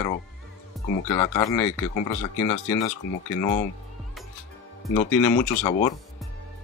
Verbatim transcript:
pero como que la carne que compras aquí en las tiendas como que no, no tiene mucho sabor.